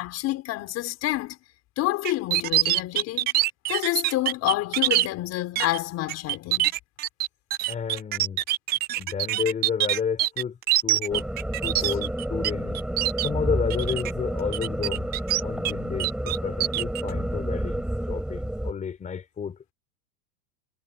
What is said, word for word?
actually consistent don't feel motivated every day. They just don't argue with themselves as much, I think. And then there is a weather excuse: too hot, too cold, too rainy. Somehow the weather is uh, always wrong on weekdays, but perfectly fine for weddings, shopping, or late night food.